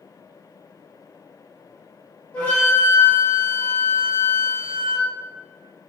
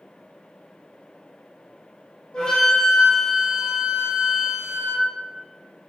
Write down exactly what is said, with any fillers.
(no speech)